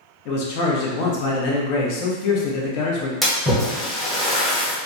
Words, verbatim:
It was charged at once by the men at Grey so fiercely that the gunners were...